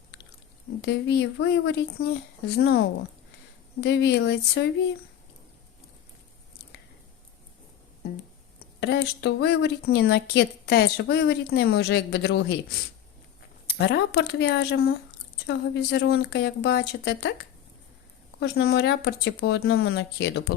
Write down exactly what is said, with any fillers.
дві виворітні, знову дві лицьові, решту виворітні, накид теж виворітний, ми вже якби другий рапорт в'яжемо цього візерунка, як бачите, так? В кожному рапорті по одному накиду.